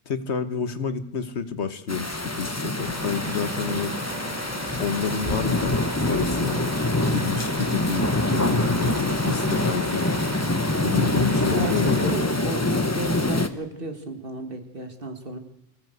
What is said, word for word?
tekrar bir hoşuma gitme süreci başlıyormuş gibi hissediyorum. Belki zaten hani onların var mı arasında bir şekilde bir yapabiliyorsun falan belki bir yaştan sonra.